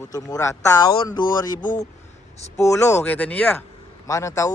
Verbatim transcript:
Motor murah tahun dua ribu sepuluh kata ni ya. Mana tahu